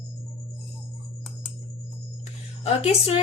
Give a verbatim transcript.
Okay, students.